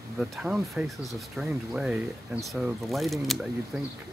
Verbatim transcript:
the town faces a strange way, and so the lighting that you'd think